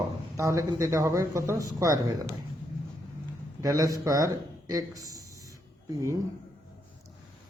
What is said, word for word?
তাহলে কিন্তু এটা হবে কত স্কোয়ার হয়ে যাবে, ডেল স্কোয়ার এক্স পি